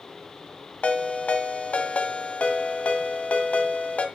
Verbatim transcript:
(no speech)